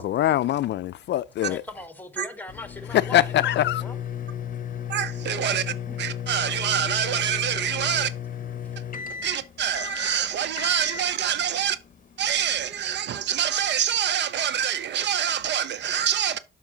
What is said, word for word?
Around my money. Fuck that. Man, come on, four P. I got my shit in my pocket. You lying. You lying. I ain't one of the niggas. You lying. You lying. Why you lying? You ain't got no one. As a matter of fact, show her her appointment today. Show her her appointment. Show her